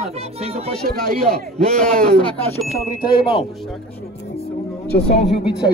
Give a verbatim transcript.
Senta pra chegar aí, ó. Fracasso, deixa eu só gritar aí, irmão. Deixa eu só ouvir o beat aí.